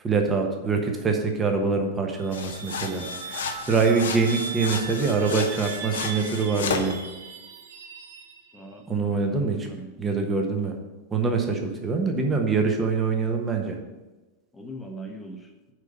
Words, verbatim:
Flat Out, Work It Fast'teki arabaların parçalanması mesela. Driving Gaming diye mesela bir araba çarpma simülatörü var böyle. Onu oynadın mı hiç? Ya da gördün mü? Onu da mesela çok seviyorum da bilmiyorum, bir yarış oyunu oynayalım bence. Olur vallahi, iyi olur.